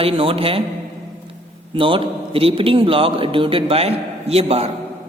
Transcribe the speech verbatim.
Note है, note repeating block denoted by ये बार।